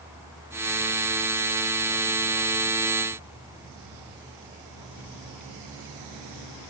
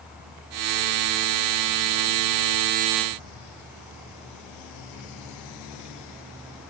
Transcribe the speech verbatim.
(no speech)